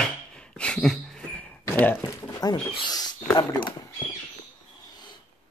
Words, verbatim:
É. Ai, meu Deus. Abriu.